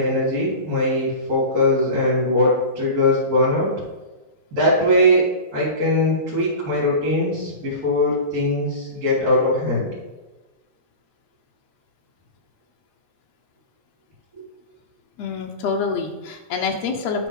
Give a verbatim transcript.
energy, my focus, and what triggers burnout. That way, I can tweak my routines before things get out of hand. Mm, totally. And I think